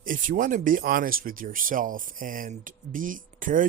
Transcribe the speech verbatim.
if you want to be honest with yourself and be courageous